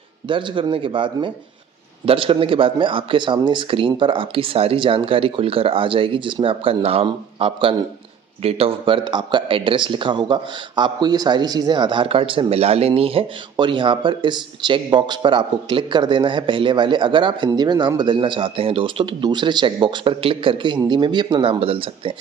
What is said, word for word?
दर्ज करने के बाद में दर्ज करने के बाद में आपके सामने स्क्रीन पर आपकी सारी जानकारी खुलकर आ जाएगी, जिसमें आपका नाम, आपका डेट ऑफ बर्थ, आपका एड्रेस लिखा होगा। आपको ये सारी चीज़ें आधार कार्ड से मिला लेनी है और यहाँ पर इस चेक बॉक्स पर आपको क्लिक कर देना है पहले वाले। अगर आप हिंदी में नाम बदलना चाहते हैं दोस्तों तो दूसरे चेक बॉक्स पर क्लिक करके हिंदी में भी अपना नाम बदल सकते हैं।